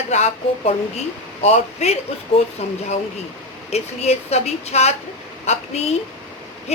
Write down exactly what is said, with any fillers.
paragraph को पढ़ूंगी और फिर उसको समझाऊंगी, इसलिए सभी छात्र अपनी